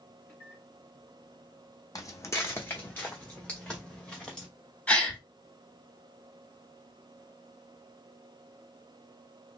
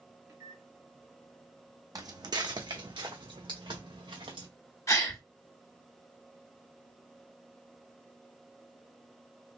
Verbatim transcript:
(no speech)